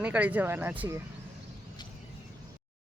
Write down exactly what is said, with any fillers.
નીકળી જવાના છીએ.